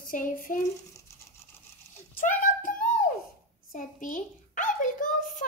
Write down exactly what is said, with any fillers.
Save him. Try not to move, said B. I will go